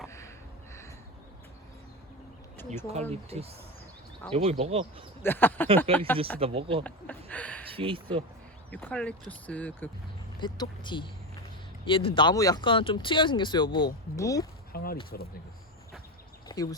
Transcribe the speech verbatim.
유칼립투스. 여기 먹어. 유칼립투스 나 먹어. 취해 있어. 유칼립투스 그 베톡티. 얘는 나무 약간 좀 특이하게 생겼어 여보. 무? 항아리처럼 생겼어. 이거 무슨